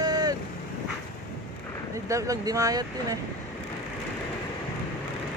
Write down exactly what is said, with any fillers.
Ay, lang dimayat yun eh.